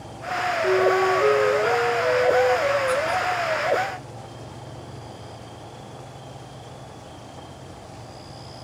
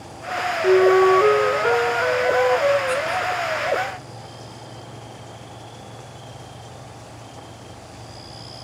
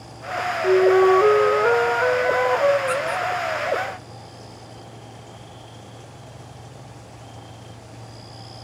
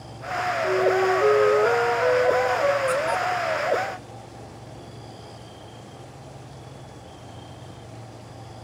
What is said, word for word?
(no speech)